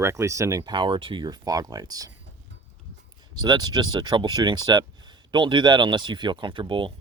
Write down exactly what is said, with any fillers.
directly sending power to your fog lights. So that's just a troubleshooting step. Don't do that unless you feel comfortable